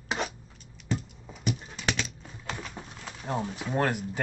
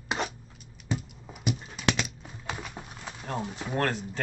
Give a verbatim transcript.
Elements. One is